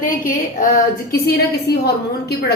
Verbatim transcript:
कि किसी ना किसी हार्मोन की